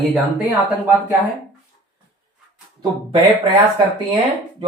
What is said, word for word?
ये जानते हैं आतंकवाद क्या है? तो वह प्रयास करती हैं जो